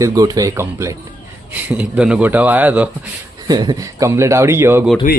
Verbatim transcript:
ગોઠવે કમ્પ્લેટ એક દોનો ગોઠવવા આવ્યો તો કમ્પ્લેટ આવડી ગયો ગોઠવી